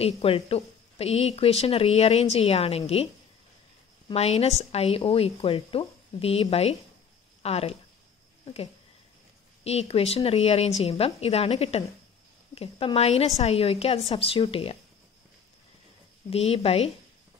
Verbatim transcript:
Equal to, അപ്പോൾ ഈ equation rearrange ചെയ്യുകയാണെങ്കിൽ minus I O equal to V by R L. Okay, ഈ equation rearrange ചെയ്യുമ്പം ഇതാണ് കിട്ടുന്നത്. ഓക്കെ, അപ്പം മൈനസ് ഐ ഒയ്ക്ക് അത് സബ്സ്റ്റിറ്റ്യൂട്ട് ചെയ്യാം. V by